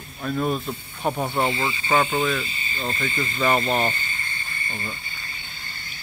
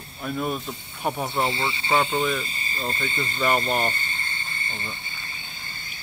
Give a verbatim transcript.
I know that the pop-off valve works properly. I'll take this valve off of it.